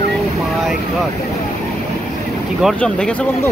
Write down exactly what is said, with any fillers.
ও মাই god, কি গর্জন দেখেছো বন্ধু?